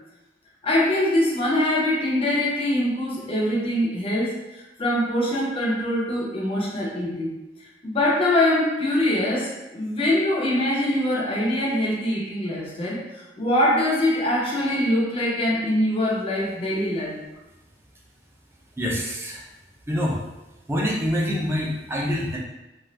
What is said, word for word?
I feel this one habit indirectly improves everything else from portion control to emotional eating. But now I am curious, when you imagine your ideal healthy eating lifestyle, what does it actually look like and in your life daily life? Yes. You know, when I imagine my ideal health,